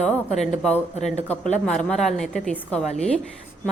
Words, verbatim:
ఒక రెండు బౌ రెండు కప్పుల మరమరాలను అయితే తీసుకోవాలి.